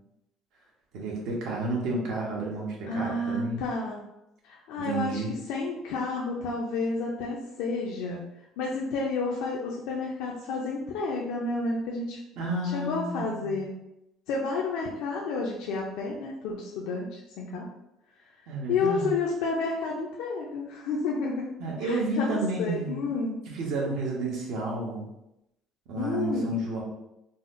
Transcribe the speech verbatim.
Teria que ter carro, eu não tenho carro, abrir mão de ter carro Ah, também. tá. Ah, eu acho que Vendi. sem carro talvez até seja. Mas interior, fa- os supermercados fazem entrega, né? Eu lembro que a gente chegou a Ah, fazer. Você vai no mercado, a gente ia a pé, né? Tudo estudante, sem carro. é E o, e verdade. o supermercado entrega. É, eu vi Eu não sei. também Hum, que fizeram um residencial lá em hum. São João.